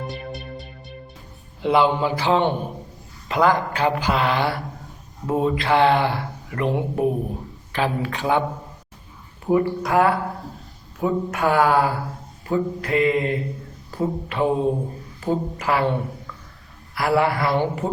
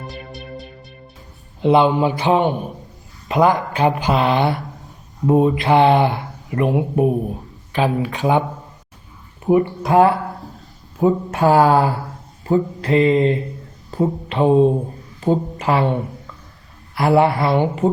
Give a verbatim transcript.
เรามาท่องพระคาถาบูชาหลวงปู่กันครับพุทธะพุทธาพุทเทพุทโธพุทธังอรหังพุท